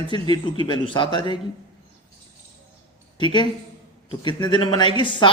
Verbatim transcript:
D to की value सात आ जाएगी। ठीक है, तो कितने दिन में बनाएगी? सात